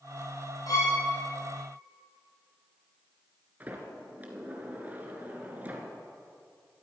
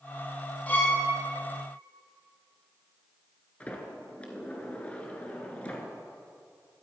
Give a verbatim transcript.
(no speech)